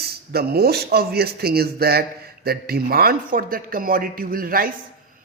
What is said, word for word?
the most obvious thing is that the demand for that commodity will rise.